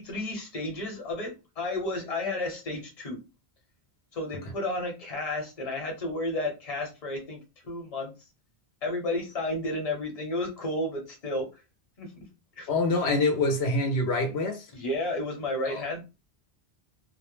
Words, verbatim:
three stages of it. I was I had a stage two. So they okay. put on a cast, and I had to wear that cast for, I think, two months. Everybody signed it and everything. It was cool, but still. Oh, no, and it was the hand you write with? Yeah, it was my right oh. hand.